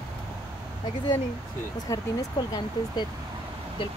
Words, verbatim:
¿A qué se dan? Sí. Los jardines colgantes de, del